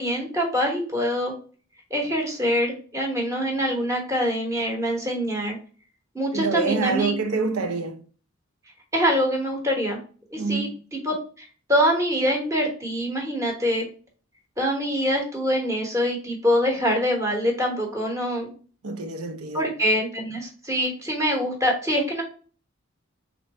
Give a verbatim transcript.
Bien, capaz y puedo ejercer, y al menos en alguna academia, irme a enseñar. Muchos Pero es también de algo mi, que te gustaría. es algo que me gustaría. Y sí, Mm. tipo, toda mi vida invertí, imagínate, toda mi vida estuve en eso y tipo dejar de balde tampoco no, No tiene sentido. ¿por qué? ¿Entendés? Sí, sí me gusta, sí, es que no